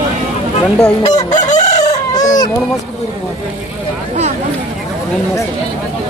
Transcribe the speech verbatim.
ரெண்டு ஐநூறு மூணு மாதத்துக்கு போயிருக்குமா மூணு மாதம்